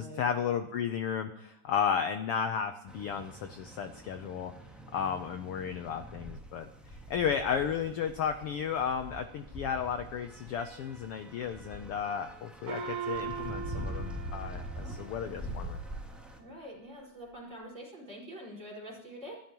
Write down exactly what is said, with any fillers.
just to have a little breathing room uh, and not have to be on such a set schedule um, and worrying about things. But anyway, I really enjoyed talking to you. Um, I think you had a lot of great suggestions and ideas, and uh, hopefully I get to implement some of them uh, as the weather gets warmer. All right. Yeah, this was a fun conversation. Thank you, and enjoy the rest of your day.